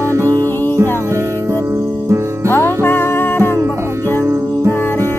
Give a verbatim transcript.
ni yang rewet.